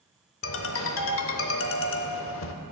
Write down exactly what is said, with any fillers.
(no speech)